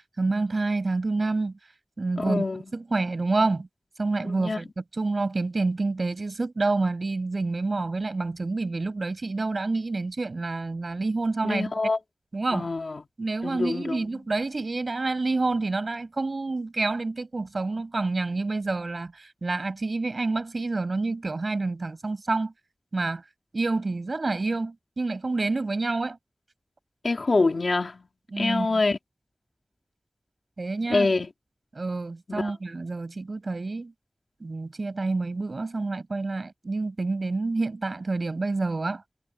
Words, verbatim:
Thường mang thai tháng thứ năm, ừm, vừa Ừ. sức khỏe, đúng không? Xong lại Đúng vừa nha. phải tập trung lo kiếm tiền kinh tế chứ sức đâu mà đi rình mấy mỏ với lại bằng chứng, bởi vì lúc đấy chị đâu đã nghĩ đến chuyện là là ly hôn sau Ly này đâu, hôn. đúng không? Ờ, Nếu mà đúng, đúng, nghĩ thì đúng. lúc đấy chị đã là ly hôn thì nó đã không kéo đến cái cuộc sống nó còng nhằng như bây giờ là là à, chị với anh bác sĩ giờ nó như kiểu hai đường thẳng song song, mà yêu thì rất là yêu nhưng lại không đến được với nhau ấy. Ê, khổ nhỉ? Eo Ừ. ơi! Thế nhá. Ê, Ừ, xong vâng. là giờ chị cứ thấy ừ, chia tay mấy bữa xong lại quay lại, nhưng tính đến hiện tại thời điểm bây giờ á